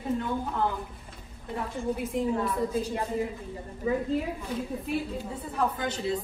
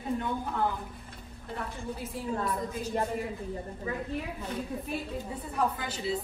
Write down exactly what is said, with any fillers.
can know um, the doctors will be seeing more siltation here, right here. So you can see this is how fresh it is.